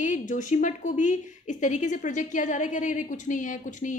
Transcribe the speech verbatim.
जोशीमठ को भी इस तरीके से प्रोजेक्ट किया जा रहा है कि अरे अरे कुछ नहीं है कुछ नहीं